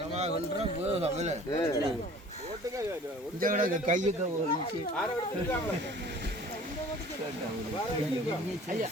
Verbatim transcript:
கையுக்கு